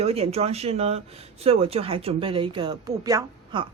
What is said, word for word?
有一点装饰呢，所以我就还准备了一个布标哈。